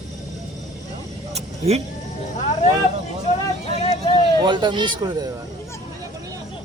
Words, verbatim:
Hit বলটা miss করে দেয় এবার।